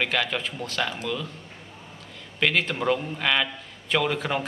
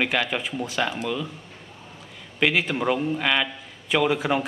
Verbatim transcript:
Mika cho mua xạ mớ bên đi tầm rống a châu được khăn